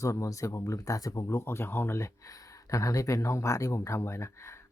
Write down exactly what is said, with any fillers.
สวดมนต์เสร็จผมลืมตาเสร็จผมลุกออกจากห้องนั้นเลยทั้งๆที่เป็นห้องพระที่ผมทำไว้นะ